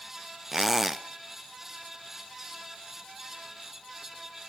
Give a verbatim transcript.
(no speech)